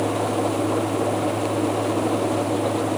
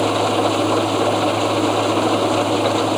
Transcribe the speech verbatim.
(no speech)